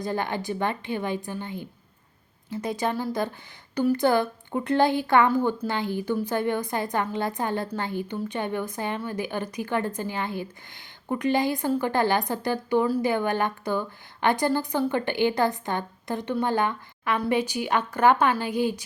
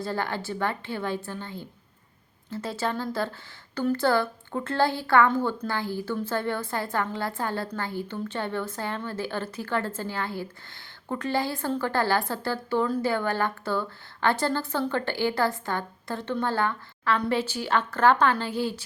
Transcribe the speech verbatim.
ज्याला अजिबात ठेवायचं नाही. त्याच्यानंतर तुमचं कुठलंही काम होत नाही, तुमचा व्यवसाय चांगला चालत नाही, तुमच्या व्यवसायामध्ये आर्थिक अडचणी आहेत, कुठल्याही संकटाला सतत तोंड द्यावं लागतं, अचानक संकट येत असतात, तर तुम्हाला आंब्याची अकरा पानं घ्यायची